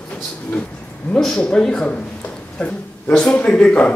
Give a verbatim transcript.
Ну що, поїхали. Заступник декана.